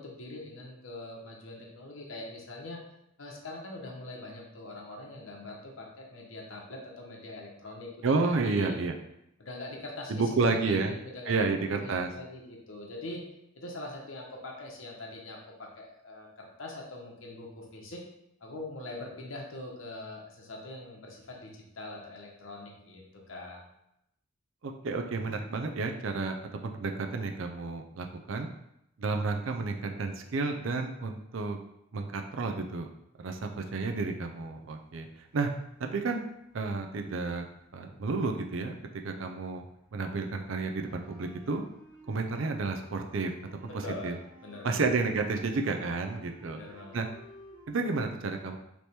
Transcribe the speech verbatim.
Untuk diri dengan kemajuan teknologi kayak misalnya, eee, sekarang kan udah mulai banyak tuh orang-orang yang gambar tuh pakai media tablet atau media elektronik, udah Oh, nggak iya di iya. udah nggak di kertas Di buku fisik lagi ya? lagi, udah nggak Iya, di di buku kertas kertas. lagi gitu. Jadi, itu salah satu yang aku pakai sih, yang tadinya aku pakai, eee, kertas atau mungkin buku fisik, aku mulai berpindah tuh ke sesuatu yang bersifat digital atau elektronik gitu, Kak. Oke oke, menarik banget ya cara ataupun pendekatan yang kamu lakukan, dalam rangka meningkatkan skill dan untuk mengkatrol gitu, rasa percaya diri kamu, oke. Nah, tapi kan, eee, tidak, eee, melulu gitu ya ketika kamu menampilkan karya di depan publik itu, komentarnya adalah suportif ataupun positif. Bener bener Pasti ada banget. yang negatifnya juga kan, gitu. Bener banget. Nah, itu gimana tuh cara kamu